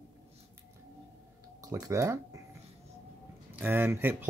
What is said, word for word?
Click that and hit play.